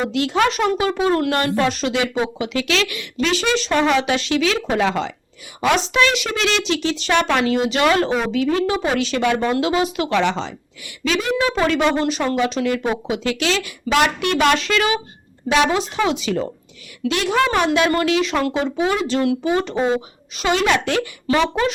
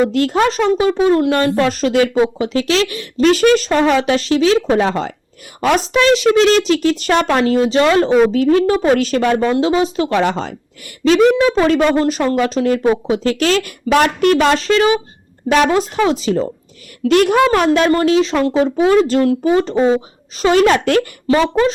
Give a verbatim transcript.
দীঘা শঙ্করপুর উন্নয়ন পর্ষদের পক্ষ থেকে বিশেষ সহায়তা শিবির খোলা হয়। অস্থায়ী শিবিরে চিকিৎসা, পানীয় জল ও বিভিন্ন পরিষেবার বন্দোবস্ত করা হয়। বিভিন্ন পরিবহন সংগঠনের পক্ষ থেকে বাড়তি বাসেরও ব্যবস্থাও ছিল। দীঘা, মন্দারমণি, শঙ্করপুর, জুনপুট ও শৈলাতে মকর